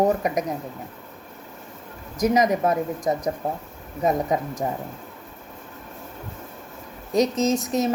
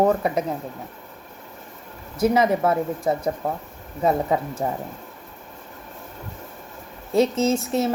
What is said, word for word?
ਹੋਰ ਕੱਢੀਆਂ ਗਈਆਂ ਜਿਨ੍ਹਾਂ ਦੇ ਬਾਰੇ ਵਿੱਚ ਅੱਜ ਆਪਾਂ ਗੱਲ ਕਰਨ ਜਾ ਰਹੇ ਹਾਂ। ਇਹ ਕੀ ਸਕੀਮ